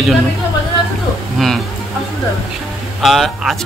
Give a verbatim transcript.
জন্য হুম আর আজ